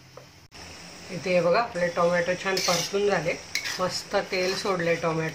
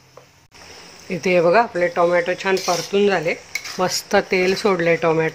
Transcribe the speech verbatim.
इथे बघा आपले टोमॅटो छान परतून झाले, मस्त तेल सोडले टोमॅटो.